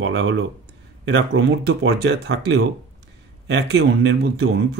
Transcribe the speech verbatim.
বলা হলো। এরা ক্রমোর্ধ্ব পর্যায়ে থাকলেও একে অন্যের মধ্যে অনুপ্রবেশ